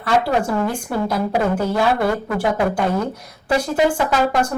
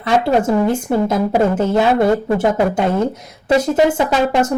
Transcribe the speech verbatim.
आठ वाजून वीस मिनिटांपर्यंत या वेळेत पूजा करता येईल. तशी तर सकाळपासून